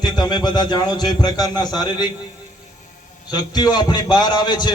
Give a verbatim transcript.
તમે બધા જાણો છો એ પ્રકારના શારીરિક શક્તિઓ આપણી બહાર આવે છે।